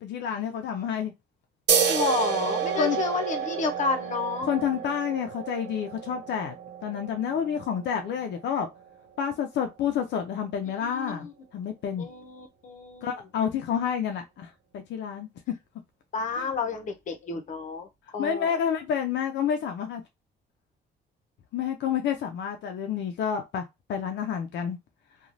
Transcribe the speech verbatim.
ไปที่ร้านให้เขาทำให้หรอไม่น่าเชื่อว่าเรียนที่เดียวกันเนาะคนทางใต้เนี่ยเขาใจดีเขาชอบแจกตอนนั้นจำได้ว่ามีของแจกเลยเดี๋ยวก็บอกปลาสดๆปูสดๆทำเป็นไหมล่ะทำไม่เป็นก็เอาที่เขาให้เนี่ยแหละไปที่ร้านป้าเรายังเด็กๆอยู่เนาะไม่แม่ก็ไม่เป็นแม่ก็ไม่สามารถแม่ก็ไม่ได้สามารถแต่เรื่องนี้ก็ไปไปร้านอาหารกัน